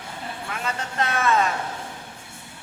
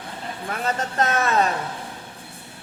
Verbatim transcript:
Semangat tetap.